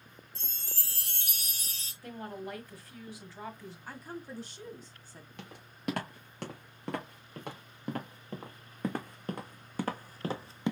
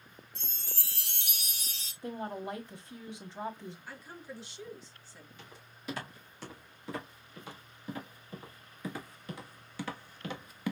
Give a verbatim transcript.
They want to light the fuse and drop these. I've come for the shoes, said he.